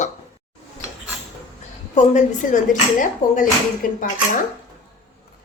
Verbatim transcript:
Pongal whistle வந்துருச்சுங்க. பொங்கல் எப்படி இருக்குன்னு பார்க்கலாம்.